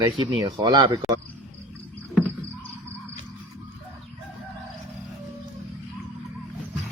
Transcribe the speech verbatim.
ในคลิปนี้ขอลาไปก่อน